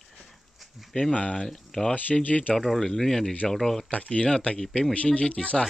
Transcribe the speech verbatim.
bên mà đó sinh chỉ cho đó là lươn thì cho đó đặc kỳ nó đặc kỳ bên mà sinh chỉ thì sao